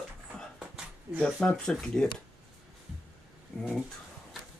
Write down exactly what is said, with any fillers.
пятнадцать лет. Вот.